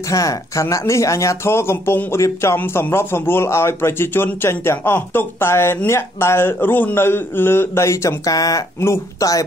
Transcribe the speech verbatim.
ថាខណៈនេះអាជ្ញាធរកំពុងរៀបចំសម្របសម្រួលឲ្យប្រជាជនចេញទាំងអស់ទុកតែអ្នកដែលរស់នៅលើដីចំការនោះតែ